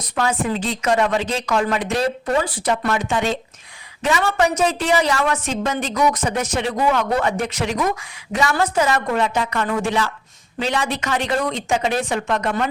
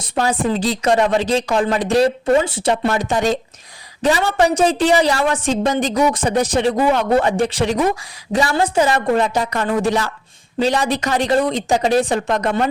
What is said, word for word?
ಪುಷ್ಪಾ ಸಿಂದಗಿಕರ್ ಅವರಿಗೆ ಕಾಲ್ ಮಾಡಿದ್ರೆ phone switch off ಮಾಡುತ್ತಾರೆ. ಗ್ರಾಮ ಪಂಚಾಯಿತಿಯ ಯಾವ ಸಿಬ್ಬಂದಿಗೂ, ಸದಸ್ಯರಿಗೂ ಹಾಗೂ ಅಧ್ಯಕ್ಷರಿಗೂ ಗ್ರಾಮಸ್ಥರ ಗೋಳಾಟ ಕಾಣುವುದಿಲ್ಲ. ಮೇಲಾಧಿಕಾರಿಗಳು ಇತ್ತ ಕಡೆ ಸ್ವಲ್ಪ ಗಮನ